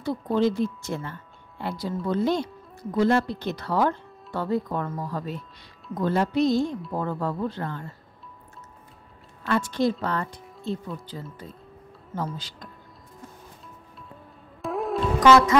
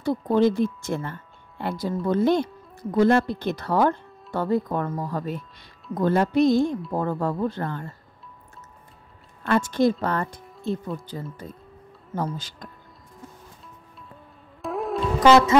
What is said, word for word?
তো করে দিচ্ছে না। একজন বললে, গোলাপিকে ধর তবে কর্ম হবে। গোলাপি বড়বাবুর রাঁড়। আজকের পাঠ এ পর্যন্তই। নমস্কার। কথা